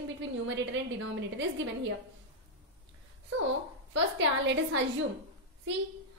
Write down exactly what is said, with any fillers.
between numerator and denominator is given here. So first uh, let us assume, see